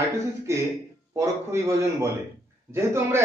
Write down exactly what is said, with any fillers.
মাইটোসিসকে পরোক্ষ বিভাজন বলে। যেহেতু আমরা